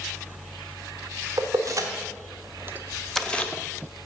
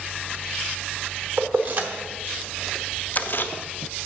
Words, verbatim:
(no speech)